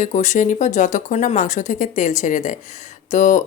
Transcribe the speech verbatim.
কষিয়ে নিব যতক্ষণ না মাংস থেকে তেল ছেড়ে দেয়। তো